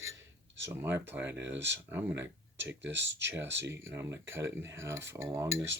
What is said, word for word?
So my plan is I'm going to take this chassis and I'm going to cut it in half along this